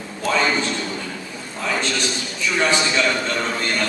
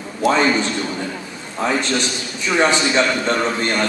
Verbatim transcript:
why he was doing it. I just, curiosity got the better of me, and I